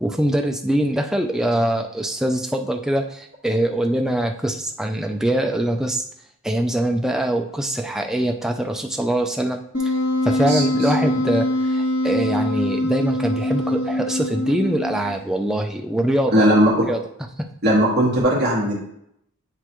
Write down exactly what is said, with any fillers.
وفي مدرس دين دخل: يا أستاذ اتفضل كده، آه، قول لنا قصص عن الأنبياء، قول لنا قصص أيام زمان بقى، والقصة الحقيقية بتاعت الرسول صلى الله عليه وسلم. ففعلا الواحد آه، يعني دايما كان بيحب ق- قصة الدين والألعاب والله، والرياضة انا برضه لما كنت الرياضة. لما كنت برجع من